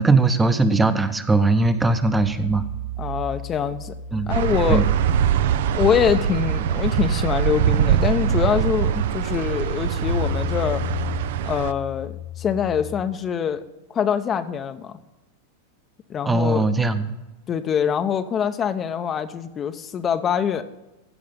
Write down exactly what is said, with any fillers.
更多时候是比较打车吧，因为刚上大学嘛。啊，这样子。嗯，哎，我对，我也挺我也挺喜欢溜冰的，但是主要就就是尤其我们这儿，呃，现在也算是快到夏天了嘛，然后哦，这样，对对，然后快到夏天的话，就是比如四到八月。